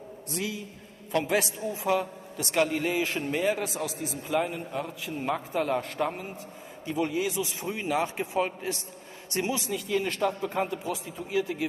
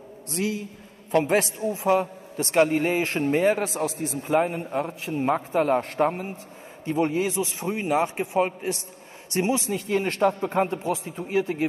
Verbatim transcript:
Sie vom Westufer des Galiläischen Meeres, aus diesem kleinen Örtchen Magdala stammend, die wohl Jesus früh nachgefolgt ist. Sie muss nicht jene stadtbekannte Prostituierte gewesen